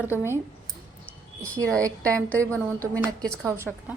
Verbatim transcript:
तर तुम्ही ही एक टाइम तरी बनवून तुम्ही नक्कीच खाऊ शकता.